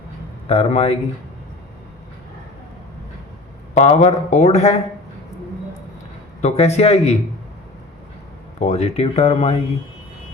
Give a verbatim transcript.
Term आएगी। Power odd है तो कैसी आएगी, पॉजिटिव टर्म आएगी।